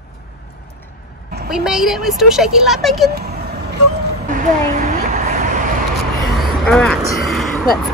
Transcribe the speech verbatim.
We made it. We're still shaking like bacon. Alright, let's